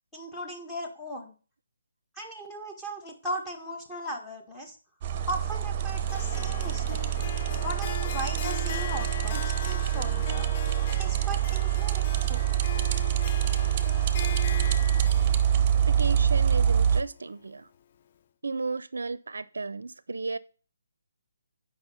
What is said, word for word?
including their own. An individual without emotional awareness often repeats the same mistake, wondering why the same outcomes keep showing up despite improving change. Repetition is interesting here. Emotional patterns create